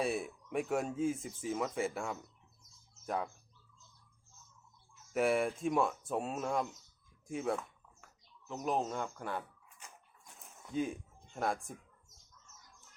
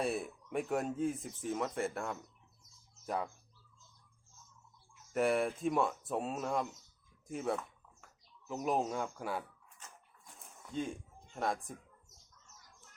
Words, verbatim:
ไม่เกินยี่สิบสี่มอสเฟตนะครับจากแต่ที่เหมาะสมนะครับที่แบบโล่งๆนะครับขนาดยี่ขนาดสิบ